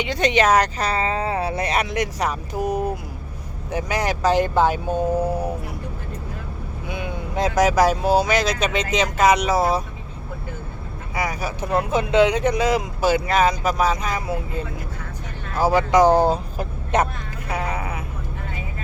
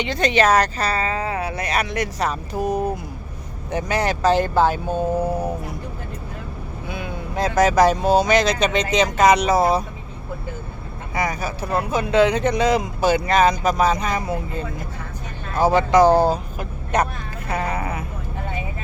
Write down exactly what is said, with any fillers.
อยุธยาค่ะไลอ้อนเล่นสามทุ่มแต่แม่ไปบ่ายโมงอืมแม่ไปบ่ายโมงแม่ก็จะไปเตรียมการรออ่าถนนคนเดินเขาจะเริ่มเปิดงานประมาณห้าโมงเย็นอบตเขาจับค่ะ